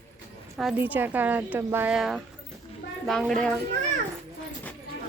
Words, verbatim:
आधीच्या काळात बाया बांगड्या